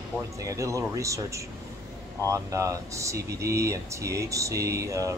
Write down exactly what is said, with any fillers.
important thing. I did a little research on uh, C B D and T H C uh,